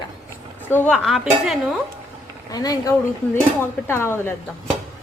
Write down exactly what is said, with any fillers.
Stove ఆపేసాను, అయినా ఇంకా ఉడుకుతుంది. మూత పెట్టి అలా వదిలేద్దాం.